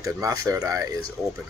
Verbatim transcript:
because my third eye is open.